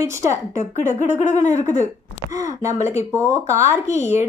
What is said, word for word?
டக்கு டக்கு டக்கு டக்குன்னு இருக்குது. நம்மளுக்கு இப்போ கார் கீ